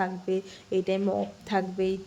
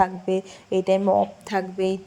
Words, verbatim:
থাকবে, এই টাইমে অফ থাকবে,